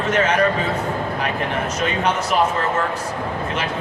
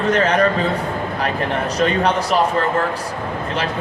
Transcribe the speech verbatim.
Over there at our booth, I can uh, show you how the software works. If you'd like to